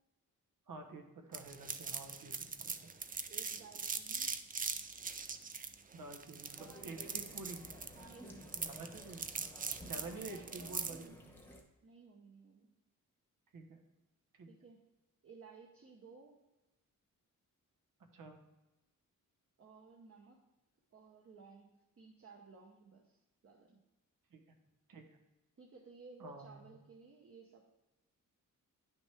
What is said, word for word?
हाँ, तेजपत्ता है घर पे। हाँ जी, एक दालचीनी। दालचीनी बस एक स्टिक पूरी। ज़्यादा नहीं, ज़्यादा नहीं है, स्टिक बहुत बड़ी। नहीं होगी, नहीं होगी। ठीक है। ठीक ठीक है। इलायची दो। अच्छा। और नमक और लौंग, तीन चार लौंग बस, ज्यादा नहीं। ठीक है। ठीक है। ठीक है, तो ये हुआ हाँ। चावल के लिए ये सब।